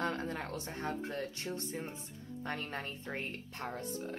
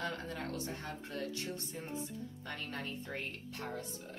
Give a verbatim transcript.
Um, and then I also have the Chill Sense nineteen ninety-three Paris version.